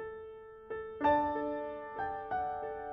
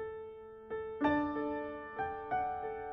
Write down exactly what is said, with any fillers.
(no speech)